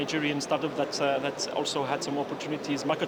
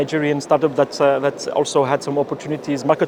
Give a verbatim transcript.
Nigerian startup that uh, that also had some opportunities, market